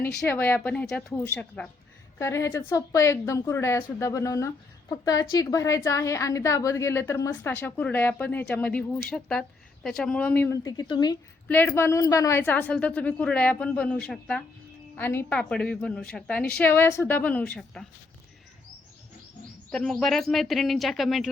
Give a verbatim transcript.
आणि शेवया पण ह्याच्यात होऊ शकतात, कारण ह्याच्यात सोपं एकदम कुरडया सुद्धा बनवणं. फक्त चीक भरायचं आहे आणि दाबत गेले तर मस्त अशा कुरडया पण ह्याच्यामध्ये होऊ शकतात. त्याच्यामुळं मी म्हणते की तुम्ही प्लेट बनवून बनवायचं असेल तर तुम्ही कुरडया पण बनवू शकता आणि पापड बी बनवू शकता आणि शेवया सुद्धा बनवू शकता. तर मग बऱ्याच मैत्रिणींच्या कमेंटला